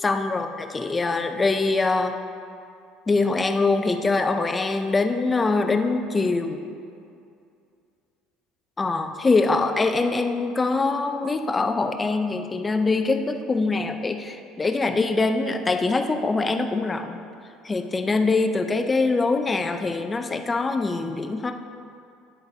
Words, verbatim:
Xong rồi là chị ờ, đi ờ, đi Hội An luôn, thì chơi ở Hội An đến ờ, đến chiều. Ờ, thì ở em em em có biết ở Hội An thì thì nên đi cái cái khung nào để để cái là đi đến, tại chị thấy phố cổ Hội An nó cũng rộng, thì thì nên đi từ cái cái lối nào thì nó sẽ có nhiều điểm hết.